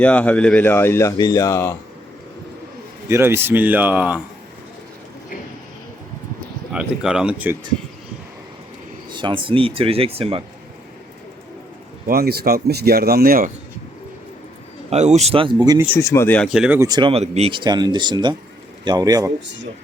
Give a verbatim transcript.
Ya havle bela illah billah. Bira bismillah. Artık karanlık çöktü. Şansını yitireceksin bak. Bu hangisi kalkmış? Gerdanlıya bak. Ay uç lan. Bugün hiç uçmadı ya. Kelebek uçuramadık bir iki tanenin dışında. Yavruya bak.